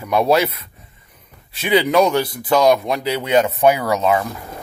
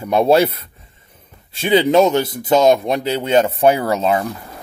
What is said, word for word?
And my wife, she didn't know this until one day we had a fire alarm.